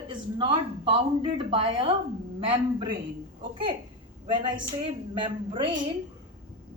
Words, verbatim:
is not bounded by a membrane. Okay, when I say membrane,